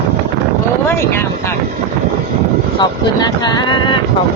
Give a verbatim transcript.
โอ้ยงามค่ะขอบคุณนะคะขอบ